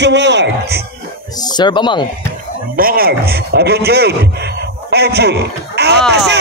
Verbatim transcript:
Correct. Serve Amang. Mark. Again, Jade. Archie. Out.